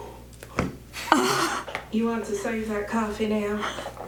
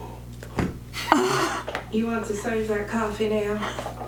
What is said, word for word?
You want to save that coffee now?